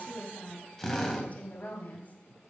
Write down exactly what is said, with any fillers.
suicide in the romance.